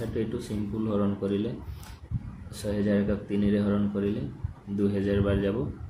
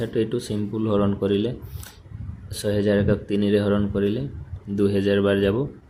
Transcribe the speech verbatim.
এইটো সিম্পল হরণ করিলে ছয় হাজার একক তিন রে হরণ করিলে দুই হাজার বার যাব